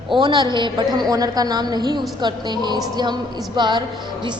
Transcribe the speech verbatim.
owner है, but हम owner का नाम नहीं यूज़ करते हैं, इसलिए हम इस बार जिस